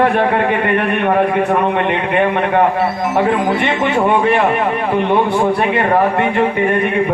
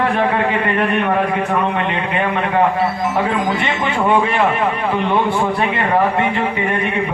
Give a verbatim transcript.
जाकर के तेजा जी महाराज के चरणों में लेट गया। मैंने कहा अगर मुझे कुछ हो गया तो लोग सोचेंगे रात दिन जो तेजा जी की